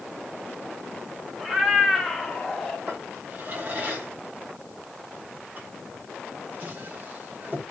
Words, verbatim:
(no speech)